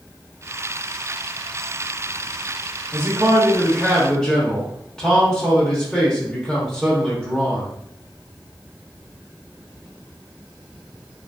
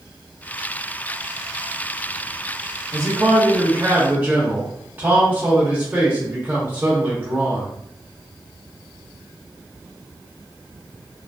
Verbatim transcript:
As he climbed into the cab of the general, Tom saw that his face had become suddenly drawn.